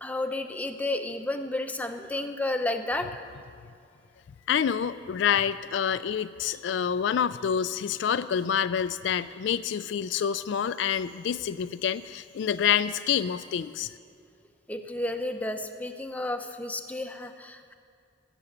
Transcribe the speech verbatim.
How did it- they even build something uh, like that? I know, right? Uh, it's uh, one of those historical marvels that makes you feel so small and insignificant in the grand scheme of things. It really does. Speaking of history, ha-